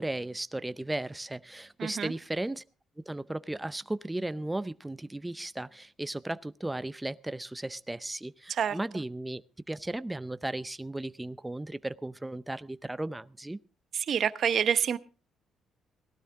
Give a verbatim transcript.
e storie diverse. Queste Mh-mh. differenze aiutano proprio a scoprire nuovi punti di vista e soprattutto a riflettere su se stessi. Ma Certo. dimmi, ti piacerebbe annotare i simboli che incontri per confrontarli tra romanzi? Sì, raccogliere sim